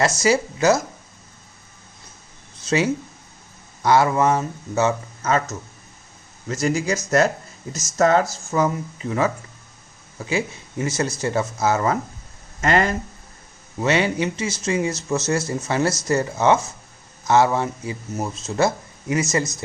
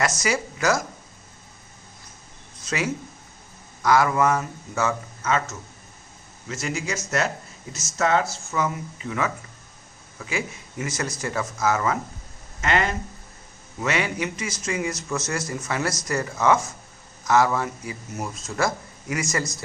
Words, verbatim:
accept the string r one dot r two, which indicates that it starts from q naught, okay, initial state of r one, and when empty string is processed in final state of r one, it moves to the initial state.